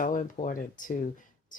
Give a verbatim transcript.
So important to